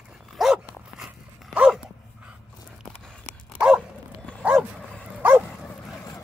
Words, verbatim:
(no speech)